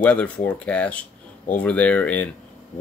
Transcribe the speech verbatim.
weather forecast over there in